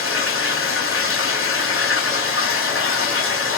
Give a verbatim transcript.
(no speech)